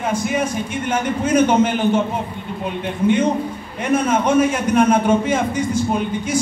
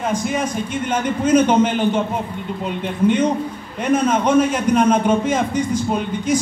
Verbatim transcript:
εργασίας, εκεί δηλαδή που είναι το μέλλον του απόφοιτου του Πολυτεχνείου, έναν αγώνα για την ανατροπή αυτής της πολιτικής